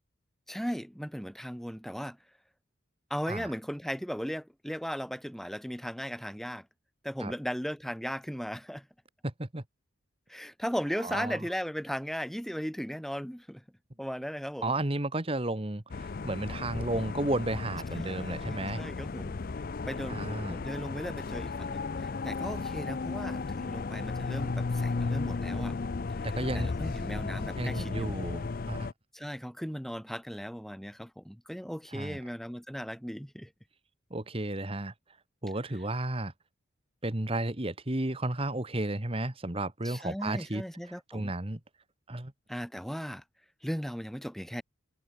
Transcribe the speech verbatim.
ใช่ มันเป็นเหมือนทางวน แต่ว่า เอาอง่าย ๆ เหา มือนคนไทยที่แบบว่าเรียก เรียกว่าเราไปจุดหมาย เราจะมีทางง่ายกับทางยาก แต่ผม ด ครับ ดันเลือกทางยากขึ้นมา ถ้าผมเลี้ยวซ้ายตั้งแต่ทีอ๋อ แรกมันเป็นทางง่าย ยี่สิบ นาทีถึงแน่นอน ประมาณนั้นน่ะครับผอ๋อ ม อันนี้มันก็จะลง เหมือนเป็นทางลง ก็วนไปหาดใเหชมือนเดิมแหละใช่ไหม? ใช่ครับผม ไปเดิน เดินลงไปเรื่อย ไปเจออีกฝั่งหนึ่ง แต่ก็โอเคนะ เพราะว่าถึงลงไปมันจะเริ่มแบบแสงมันเริ่มหมดแล้วอะ แต่ก็ยแตั่ง เราก็ยังเห็นแมวน้ำแบบใกล้ชยังเห็นิดอยอยู่ ยู่ อา ใช่ เขาขึ้นมานอนพักกันแล้ว ประมาณเนี้ยครับผม ก็ยังโอเค แมอา วน้ำมันก็น่ารักดี โอเคเลยครับ โอ้โฮ ก็ถือว่า เป็นรายละเอียดที่ค่อนข้างโอเคเลยใช่ไหม? สำหรับเรื่องใชข่ องพระอาทิตย์ๆ ใช่ครับผม ตรงนั้น อา อา แต่ว่าเรื่องราวมันยังไม่จบเพียงแค่